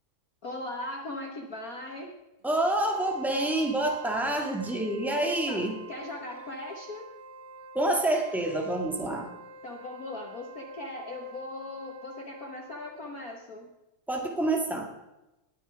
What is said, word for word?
Olá, como é que vai? Oh, vou bem, boa tarde. E Então, aí? quer jogar Clash? Com certeza, vamos lá. Então vamos lá. Você quer, eu vou, você quer começar ou eu começo? Pode começar.